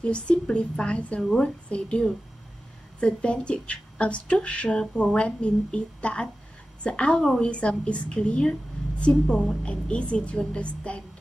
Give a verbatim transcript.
you simplify the rules they do. The advantage of structured programming is that the algorithm is clear, simple, and easy to understand.